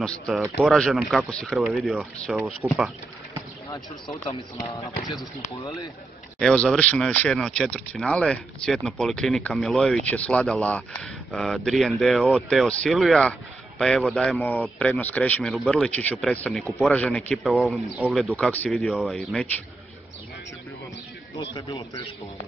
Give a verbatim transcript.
Poraženom, kako si Hrvoje vidio sve ovo skupa? Čvrsta utakmica, na, na početku smo poveli. Evo, završeno je još jedno četvrtfinale. Cvjetno poliklinika Milojević je svladala uh, Drijen D O O Teo Silvija. Pa evo, dajemo prednost Krešimiru Brličiću, predstavniku poražene ekipe u ovom ogledu. Kako si vidio ovaj meč? Znači, bilo, dosta je bilo teško.